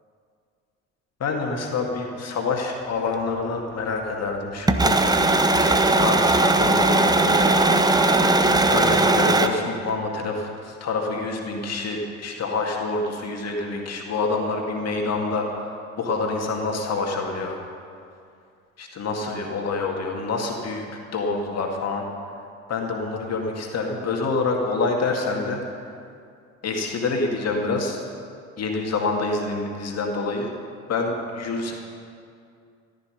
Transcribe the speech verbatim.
Ben de mesela bir savaş alanlarını merak ederdim şimdi. Müslüman tarafı yüz bin kişi, işte Haçlı ordusu yüz elli bin kişi. Bu adamlar bir meydanda bu kadar insan nasıl savaşabiliyor? İşte nasıl bir olay oluyor, nasıl büyük doğrultular falan. Ben de bunları görmek isterdim. Özel olarak olay dersen de eskilere gideceğim biraz. Yeni bir zamanda izlediğim diziden dolayı. Ben Jules